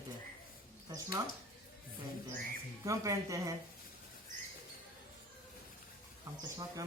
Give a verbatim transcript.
चश्मा पहनते हैं। क्यों पहनते हैं हम चश्मा? क्यों